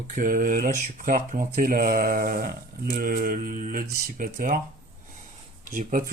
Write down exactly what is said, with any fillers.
Donc euh, là je suis prêt à replanter la, le, le dissipateur. J'ai pas tout